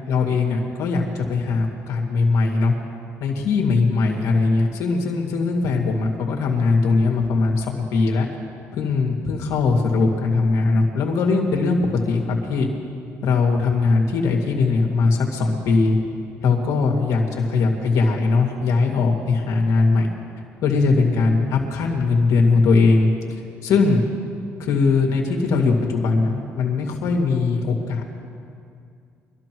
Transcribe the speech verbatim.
เราเองอะก็อยากจะไปหาโอกาสใหม่ๆเนาะในที่ใหม่ๆอะไรเงี้ยซึ่งซึ่งซึ่งซึ่งแฟนผมอะเขาก็ทำงานตรงเนี้ยมาประมาณสองปีแล้วเพิ่งเพิ่งเข้าสู่ระบบการทำงานเนาะแล้วมันก็เรื่องเป็นเรื่องปกติครับที่เราทำงานที่ใดที่หนึ่งเนี่ยมาสักสองปีเราก็อยากจะขยับขยายเนาะย้ายออกไปหางานใหม่เพื่อที่จะเป็นการอัปขั้นเงินเดือนของตัวเองซึ่งคือในที่ที่เราอยู่ปัจจุบันน่ะมันไม่ค่อยมีโอกาส